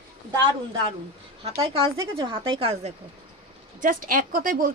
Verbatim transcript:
দারুন দারুন। হাতায় কাজ দেখেছো, হাতায় কাজ দেখো, জাস্ট এক কথায় বলতে